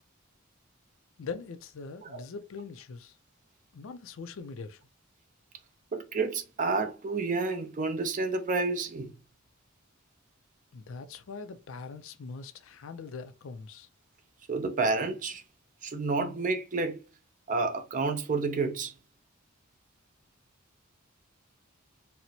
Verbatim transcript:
Then it's the discipline issues, not the social media issue. But kids are too young to understand the privacy. That's why the parents must handle the accounts. So the parents should not make like uh, accounts for the kids.